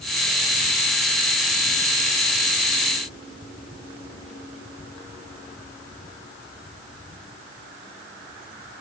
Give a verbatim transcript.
(no speech)